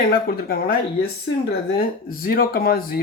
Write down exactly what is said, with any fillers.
என்ன கொடுத்துருக்காங்கன்னா எஸ்ன்றது zero comma zero